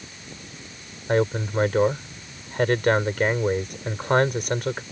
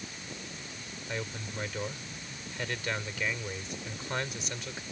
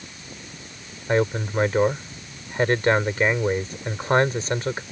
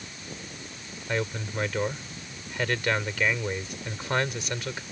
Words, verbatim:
I opened my door, headed down the gangways, and climbed the central